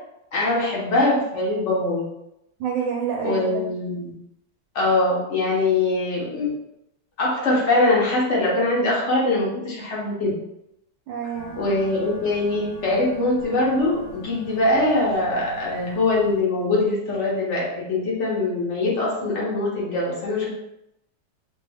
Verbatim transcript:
انا بحبها في فريد بابور. حاجة جميلة قوي بجد. و اه يعني اكتر فعلا انا حاسه لو كان عندي اخ ولد انا ما كنتش هحبه كده. ايوه. وتاني في عيلة مامتي برضو جدي بقى، آه، هو اللي موجود لسه لغاية دلوقتي، لكن تيتا ميتة أصلا من قبل ما تتجوز، أنا ما